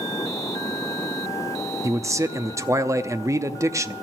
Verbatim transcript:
He would sit in the twilight and read a dictionary.